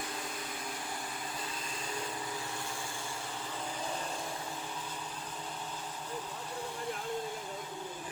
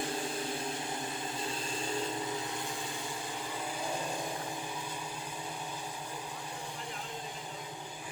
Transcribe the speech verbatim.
(no speech)